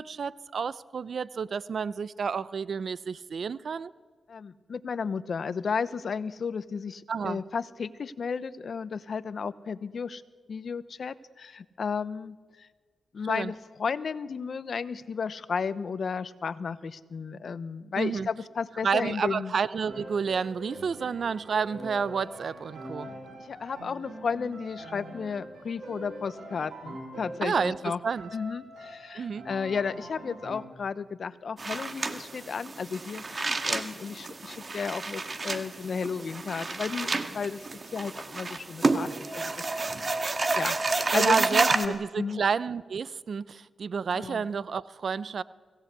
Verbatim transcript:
Chats ausprobiert, sodass man sich da auch regelmäßig sehen kann? Ähm, mit meiner Mutter. Also, da ist es eigentlich so, dass die sich, äh, Aha. fast täglich meldet, äh, und das halt dann auch per Videosch Videochat. Ähm, meine Schön. Freundinnen, die mögen eigentlich lieber schreiben oder Sprachnachrichten, ähm, weil ich Mhm. glaube, es passt besser Schreiben in aber den keine regulären Briefe, sondern schreiben per WhatsApp und Co. Ich ha habe auch 'ne Freundin, die schreibt mir Briefe oder Postkarten Ah, tatsächlich noch. interessant. Mhm. Mhm. Äh, ja, da ich habe jetzt auch grade gedacht: „Ach, Halloween, es steht an“, also hier, ähm, und ich sch schicke der auch jetzt, äh, so 'ne Halloween-Karte, weil die weil es gibt hier halt immer so schöne Partys. Also, das ja. Also, Ja, sehr schön. Diese kleinen Gesten, die bereichern Genau. doch auch Freundschaft